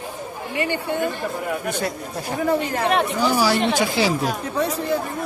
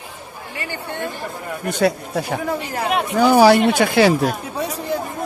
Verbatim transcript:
No sé, está allá. No, hay mucha gente.